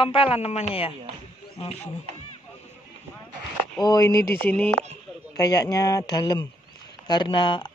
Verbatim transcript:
Tempelan namanya ya. Iya. Oh, ini di sini kayaknya dalam karena